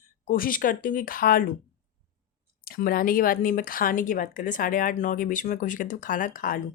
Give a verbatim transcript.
कोशिश करती हूँ कि खा लूँ, बनाने की बात नहीं, मैं खाने की बात कर रही हूँ। साढ़े आठ नौ के बीच में मैं कोशिश करती हूँ खाना खा लूँ।